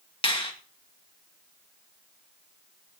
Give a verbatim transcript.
(no speech)